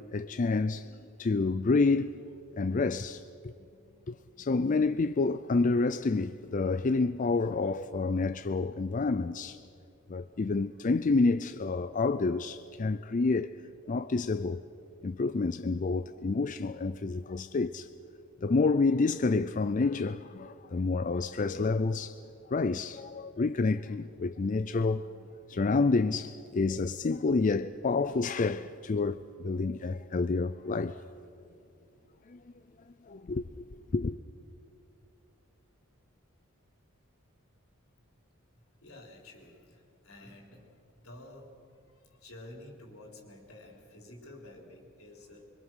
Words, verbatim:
a chance to breathe and rest. So many people underestimate the healing power of uh, natural environments, but even twenty minutes uh, outdoors can create noticeable improvements in both emotional and physical states. The more we disconnect from nature, the more our stress levels rise. Reconnecting with natural surroundings is a simple yet powerful step toward building a healthier life. Yeah, actually. And the journey towards mental and physical well being is uh,